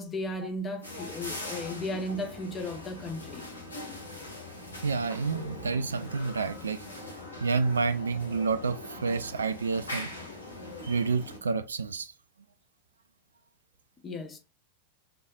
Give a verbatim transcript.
they are in the fu- uh, they are in the future of the country. Yeah, you know, there is something right. Like young mind being a lot of fresh ideas and reduced corruptions. Yes.